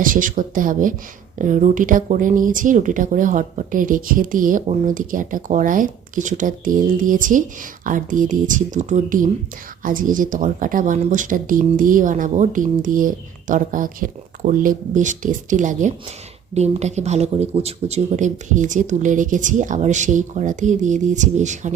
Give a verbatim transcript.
শেষ করতে হবে। রুটিটা করে নিয়েছি, রুটিটা করে হটপটে রেখে দিয়ে অন্যদিকে একটা কড়ায় কিছুটা তেল দিয়েছি আর দিয়ে দিয়েছি দুটো ডিম। আজকে যে তরকাটা বানাবো সেটা ডিম দিয়েই বানাবো। ডিম দিয়ে তরকা করলে বেশ টেস্টি লাগে। ডিমটাকে ভালো করে কুচি কুচি করে ভেজে তুলে রেখেছি, আবার সেই কড়াতেই দিয়ে দিয়েছি বেশ খানিক